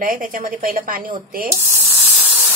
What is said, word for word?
त्याच्यामध्ये पहिलं पाणी ओतते.